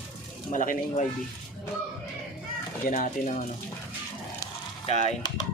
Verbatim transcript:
Malaki na yung Y B. Lagyan natin ng ano, kain.